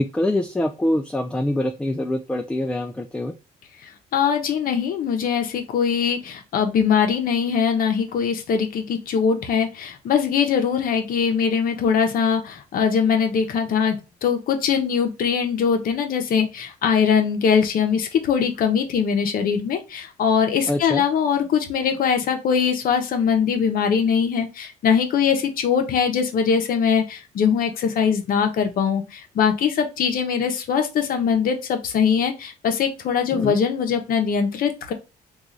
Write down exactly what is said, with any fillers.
दिक्कत है जिससे आपको सावधानी बरतने की ज़रूरत पड़ती है व्यायाम करते हुए? अ, जी नहीं, मुझे ऐसी कोई अ, बीमारी नहीं है, ना ही कोई इस तरीके की चोट है। बस ये ज़रूर है कि मेरे में थोड़ा-सा अ, जब मैंने देखा था तो कुछ न्यूट्रिएंट जो होते हैं ना जैसे आयरन, कैल्शियम इसकी थोड़ी कमी थी मेरे शरीर में और इसके अच्छा। अलावा और कुछ मेरे को ऐसा कोई स्वास्थ्य संबंधी बीमारी नहीं है, ना ही कोई ऐसी चोट है जिस वज़ह से मैं जो हूँ एक्सरसाइज़ ना कर पाऊँ। बाकी सब चीज़ें मेरे स्वास्थ्य संबंधित सब सही हैं। बस एक थोड़ा जो हुँ। वज़न मुझे अपना नियंत्रित क